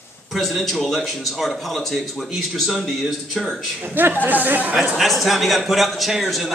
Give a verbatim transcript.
Presidential elections are to politics what Easter Sunday is to church. That's, that's the time you got to put out the chairs in the